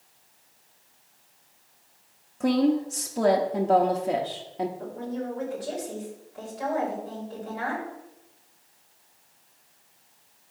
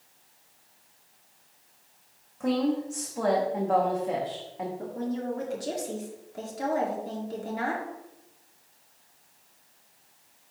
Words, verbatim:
Clean, split, and bone the fish. And but when you were with the gypsies, they stole everything, did they not?